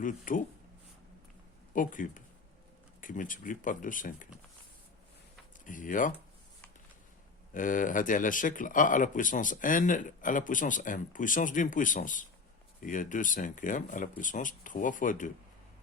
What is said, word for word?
le taux au cube, qui multiplie par deux cinquièmes. هي هذه على شكل a à la puissance n à la puissance m, puissance d'une puissance. Il y a deux cinquièmes à la puissance trois fois deux.